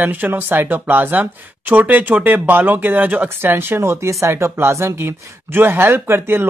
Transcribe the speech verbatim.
extension of cytoplasm, छोटे छोटे बालों के तरह जो एक्सटेंशन होती है साइटोप्लाज्म की, जो हेल्प करती है